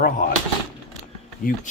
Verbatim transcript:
garage. You